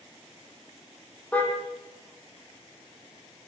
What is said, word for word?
(no speech)